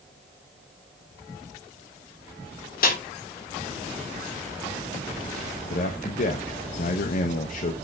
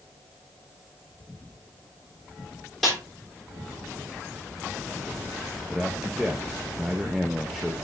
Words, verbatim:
Put out the deck. Neither end will show